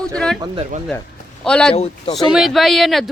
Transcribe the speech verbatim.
ઉત્તરાયણ પંદર પંદર ઓલા સુમિતભાઈ એને